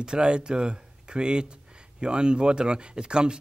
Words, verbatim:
Try to create your own water. It comes